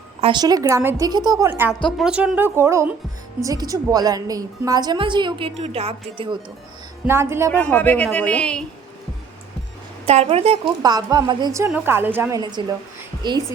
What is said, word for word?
আসলে গ্রামের দিকে তখন এত প্রচণ্ড গরম যে কিছু বলার নেই, মাঝে মাঝে ওকে একটু ডাব দিতে হতো, না দিলে আবার হবে না বলে। তারপরে দেখো বাবা আমাদের জন্য কালো জাম এনেছিল। এই